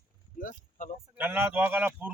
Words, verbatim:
त्यांना दोघाला पूर्ण